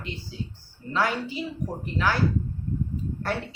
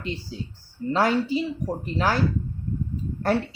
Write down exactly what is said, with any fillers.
thirty-six, nineteen forty-nine and